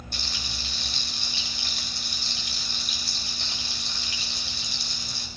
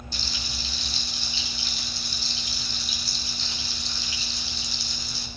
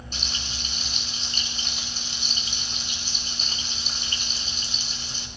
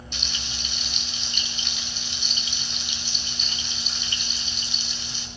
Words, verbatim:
(no speech)